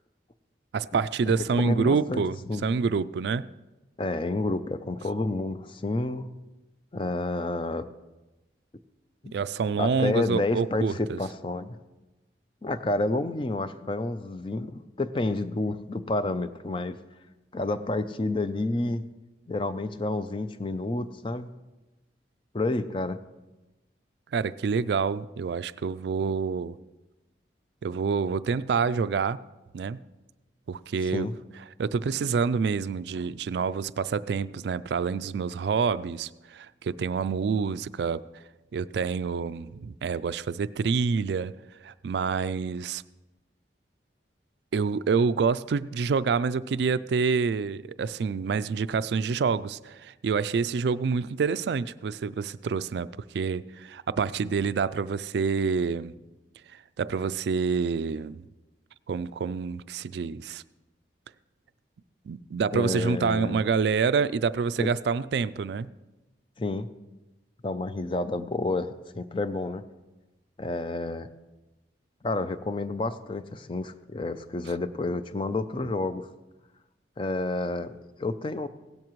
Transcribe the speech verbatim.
As partidas Ele são em comenta bastante, grupo? São sim. em grupo, né? É, em grupo, é com todo mundo, sim. E elas são Até longas ou, dez ou curtas? participações. Ah, cara, é longuinho, acho que vai uns vinte. Depende do, do parâmetro, mas cada partida ali geralmente vai uns vinte minutos, sabe? Por aí, cara. Cara, que legal. Eu acho que eu vou, eu vou, vou tentar jogar, né? Porque eu, Sim. eu tô precisando mesmo de, de novos passatempos, né? Para além dos meus hobbies, que eu tenho uma música, eu tenho, é, eu gosto de fazer trilha, mas eu, eu gosto de jogar, mas eu queria ter, assim, mais indicações de jogos. E eu achei esse jogo muito interessante que você, você trouxe, né? Porque a partir dele dá pra você, dá para você, como, como que se diz? Dá pra você juntar uma galera e dá pra você gastar um tempo, né? Sim. Dar uma risada boa, sempre é bom, né? Cara, eu recomendo bastante, assim, se, é, se quiser depois eu te mando outros jogos. É, eu tenho